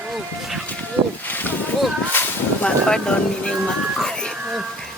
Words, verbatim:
มาคอยโดนมีเองมา